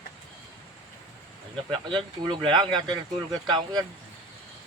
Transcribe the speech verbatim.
Ay napiyak yan, tulog na lang, natin ang tulog ng taong yan.